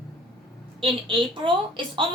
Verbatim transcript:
in April, it's almost